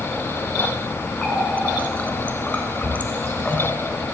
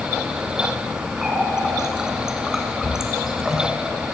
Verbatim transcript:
(no speech)